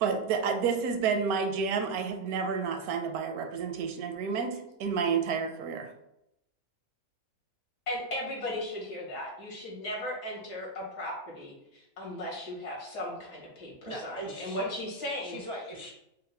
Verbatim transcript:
But the, uh, this has been my jam. I have never not signed a buyer representation agreement in my entire career. And everybody should hear that. You should never enter a property unless you have some kind of paper no, signed. And, and what she's saying, she's right. If she,